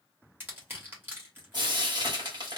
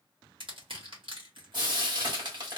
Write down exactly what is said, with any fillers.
(no speech)